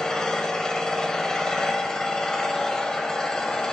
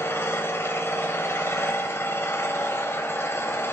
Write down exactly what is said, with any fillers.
(no speech)